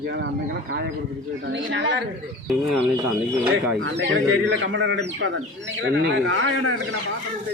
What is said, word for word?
அன்னைக்கு அன்னைக்கு காய்